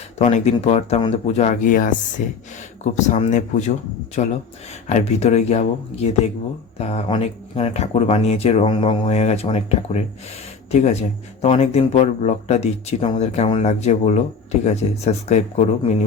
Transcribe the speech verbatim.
তো অনেক দিন পর তার মধ্যে পুজো আগিয়ে আসছে, খুব সামনে পুজো। চলো আর ভিতরে যাবো, গিয়ে দেখবো। তা অনেক মানে ঠাকুর বানিয়েছে, রং বং হয়ে গেছে অনেক ঠাকুরের, ঠিক আছে। তো অনেক দিন পর ব্লগটা দিচ্ছি, তো আমাদের কেমন লাগছে বলো, ঠিক আছে। সাবস্ক্রাইব করো মিনি